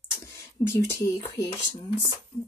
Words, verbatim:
beauty creations